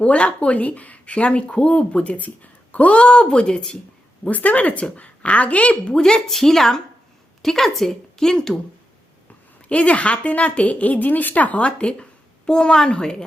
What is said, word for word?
কোলাকুলি সে আমি খুব বুঝেছি, খুব বুঝেছি, বুঝতে পেরেছ? আগেই বুঝেছিলাম, ঠিক আছে, কিন্তু এই যে হাতে নাতে এই জিনিসটা হওয়াতে প্রমাণ হয়ে গেল।